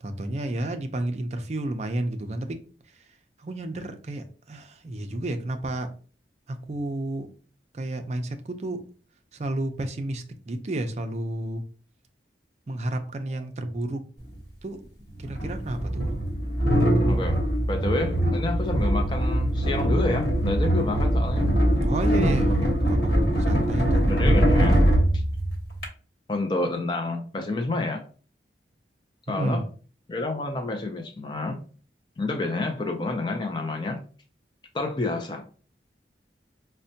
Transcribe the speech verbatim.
Tau-taunya ya dipanggil interview lumayan gitu kan, tapi aku nyadar kayak ah, iya juga ya, kenapa aku kayak mindsetku tuh selalu pesimistik gitu ya, selalu mengharapkan yang terburuk tuh, kira-kira kenapa tuh? Oke, by the way, ini aku sambil makan siang dulu ya. Berarti gue makan soalnya. Oh iya iya, santai kan. Jadi ya, untuk tentang pesimisme ya, kalau hmm. kita mau tentang pesimisme, itu biasanya berhubungan dengan yang namanya terbiasa.